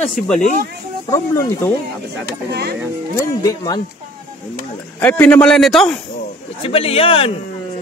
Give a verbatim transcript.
Si Bali, problem nito. Hindi man. Ay, pinamalan nito? Si Bali yan.